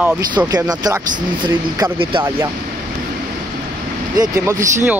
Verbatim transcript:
Ho visto che è una Trax di Cargo Italia. Vedete, molti signori